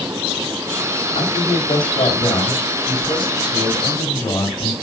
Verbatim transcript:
After they touch that ground, he pressed the sword under the rod and